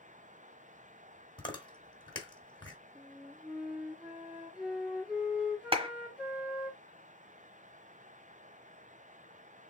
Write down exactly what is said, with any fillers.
(no speech)